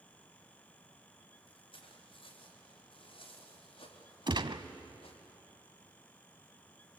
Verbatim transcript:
(no speech)